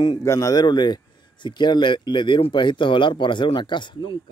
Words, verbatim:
Un ganadero le siquiera le, le diera un pedacito de solar para hacer una casa. Nunca.